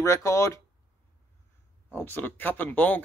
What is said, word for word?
record. Old sort of cup and ball